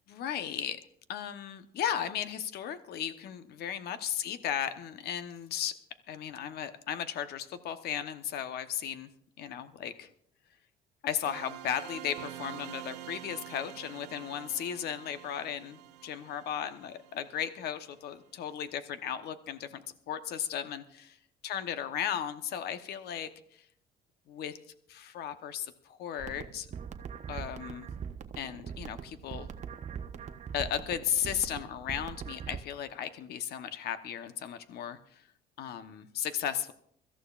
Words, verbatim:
Right. Um, yeah, I mean, historically, you can very much see that, and and I mean, I'm a I'm a Chargers football fan, and so I've seen, you know, like I saw how badly they performed under their previous coach, and within one season, they brought in Jim Harbaugh and a, a great coach with a totally different outlook and different support system, and turned it around. So I feel like with proper support, um, and you know, people a, a good system around me, I feel like I can be so much happier and so much more um, successful